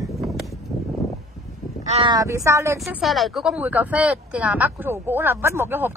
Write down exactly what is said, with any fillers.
À vì sao lên chiếc xe này cứ có mùi cà phê thì là bác chủ cũ là vứt một cái hộp